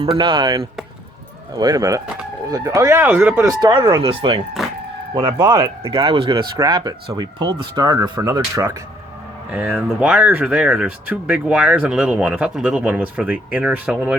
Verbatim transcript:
Number nine. Oh, wait a minute. What was I doing? Oh yeah, I was gonna put a starter on this thing. When I bought it, the guy was gonna scrap it, so we pulled the starter for another truck, and the wires are there. There's two big wires and a little one. I thought the little one was for the inner solenoid